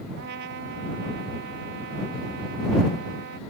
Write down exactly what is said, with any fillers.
(no speech)